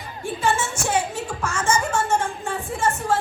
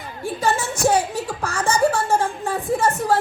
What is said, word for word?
ఇక నుంచే మీకు పాదాభివందనం నా శిరస్సు